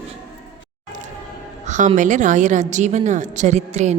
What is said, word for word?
ಆಮೇಲೆ ರಾಯರ ಜೀವನ ಚರಿತ್ರೆಯನ್ನು